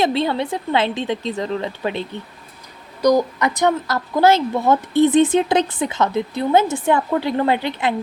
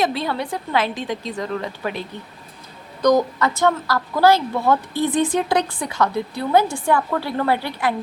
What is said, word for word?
अभी हमें सिर्फ नाइन्टी तक की ज़रूरत पड़ेगी। तो अच्छा आपको ना एक बहुत ईजी सी ट्रिक सिखा देती हूँ मैं, जिससे आपको ट्रिग्नोमेट्रिक एंगल